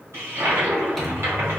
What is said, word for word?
(no speech)